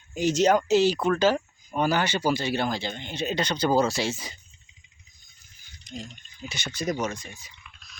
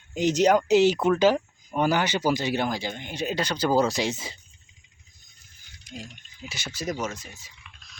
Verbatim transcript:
এই যে এই কুলটা অনায়াসে পঞ্চাশ গ্রাম হয়ে যাবে। এটা এটা সবচেয়ে বড় সাইজ, এটা সবচেয়ে বড় সাইজ।